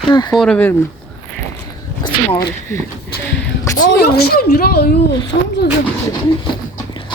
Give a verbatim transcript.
Heh. Sonra veririm. Kısım ağrıyor. Kısım Aa, yok şu Yural, yok. Tam da